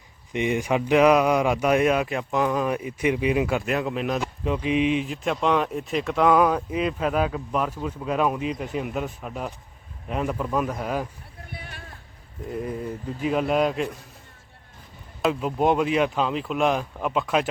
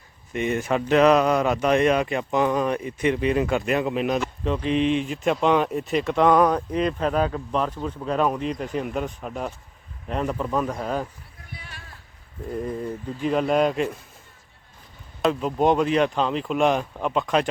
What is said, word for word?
ਤੇ ਸਾਡਾ ਇਰਾਦਾ ਇਹ ਆ ਕਿ ਆਪਾਂ ਇੱਥੇ ਰਿਪੇਅਰਿੰਗ ਕਰਦੇ ਹਾਂ ਕੰਬਾਈਨਾਂ ਦੀ, ਕਿਉਂਕਿ ਜਿੱਥੇ ਆਪਾਂ ਇੱਥੇ ਇੱਕ ਤਾਂ ਇਹ ਫਾਇਦਾ ਕਿ ਬਾਰਿਸ਼ ਬੁਰਿਸ਼ ਵਗੈਰਾ ਆਉਂਦੀ ਹੈ ਤਾਂ ਅਸੀਂ ਅੰਦਰ ਸਾਡਾ ਰਹਿਣ ਦਾ ਪ੍ਰਬੰਧ ਹੈ। ਤੇ ਦੂਜੀ ਗੱਲ ਹੈ ਕਿ ਬਹੁਤ ਵਧੀਆ ਥਾਂ ਵੀ ਖੁੱਲ੍ਹਾ ਆ, ਪੱਖਾ